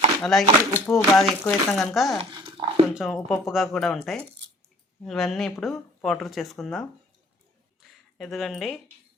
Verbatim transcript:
అలాగే ఉప్పు బాగా ఎక్కువ వేస్తాం కనుక కొంచెం ఉప్పు ఉప్పుగా కూడా ఉంటాయి. ఇవన్నీ ఇప్పుడు పౌడర్ చేసుకుందాం. ఎదుగండి